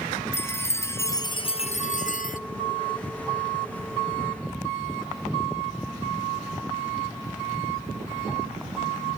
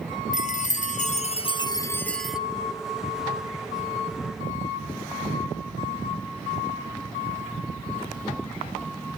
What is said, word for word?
(no speech)